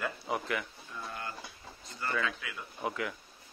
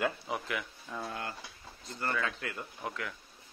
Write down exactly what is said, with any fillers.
okay ಇದು factory ಇದು okay